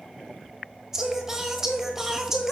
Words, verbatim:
Jingle bells, jingle bells, jingle